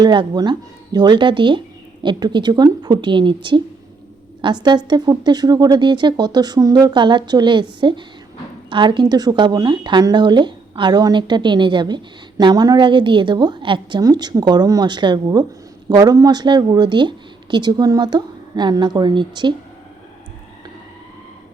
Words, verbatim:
রাখবো না, ঝোলটা দিয়ে একটু কিছুক্ষণ ফুটিয়ে নিচ্ছি। আস্তে আস্তে ফুটতে শুরু করে দিয়েছে, কত সুন্দর কালার চলে এসছে। আর কিন্তু শুকাবো না, ঠান্ডা হলে আরও অনেকটা টেনে যাবে। নামানোর আগে দিয়ে দেবো এক চামচ গরম মশলার গুঁড়ো। গরম মশলার গুঁড়ো দিয়ে কিছুক্ষণ মতো রান্না করে নিচ্ছি।